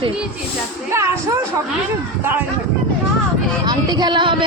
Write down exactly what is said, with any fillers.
আনতে খেলা হবে।